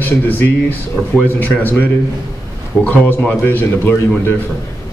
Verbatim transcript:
disease or poison transmitted will cause my vision to blur you indifferent.